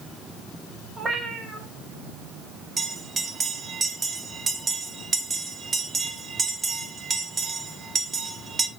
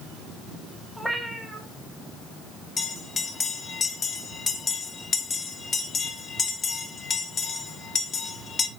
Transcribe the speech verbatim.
(no speech)